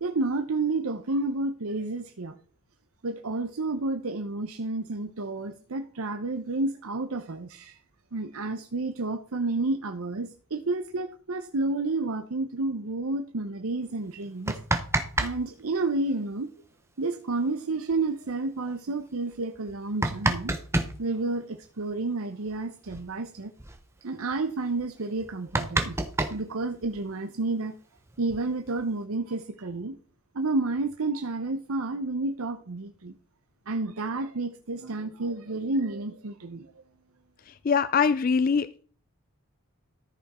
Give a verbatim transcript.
We're not only talking about places here, but also about the emotions and thoughts that travel brings out of us. And as we talk for many hours, it feels like we're slowly walking through both memories and dreams. And in a way, you know, this conversation itself also feels like a long journey where we're exploring ideas step by step. And I find this very comforting because it reminds me that even without moving physically, our minds can travel far when we talk deeply. And that makes this time feel very meaningful to me. Yeah, I really